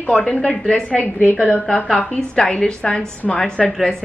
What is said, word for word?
Cotton का dress है grey colour का, काफी स्टाइलिश सा एंड स्मार्ट सा ड्रेस है।